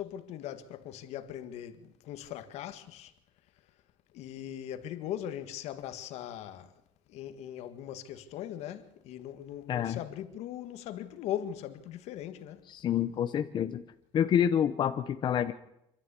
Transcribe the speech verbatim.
oportunidades para conseguir aprender com os fracassos, e é perigoso a gente se abraçar em, em algumas questões, né? E não, não, é. não se abrir pro, não se abrir pro novo, não se abrir pro diferente, né? Sim, com certeza. Meu querido, o papo aqui tá legal.